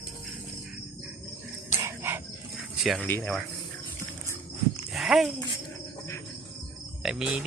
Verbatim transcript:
เสียงดีไหนวะเฮ้ยไม่มี